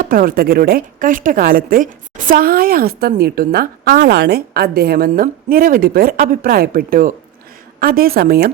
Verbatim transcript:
പ്രവർത്തകരുടെ കഷ്ടകാലത്ത് സഹായഹസ്തം നീട്ടുന്ന ആളാണ് അദ്ദേഹമെന്നും നിരവധി പേർ അഭിപ്രായപ്പെട്ടു. അതേസമയം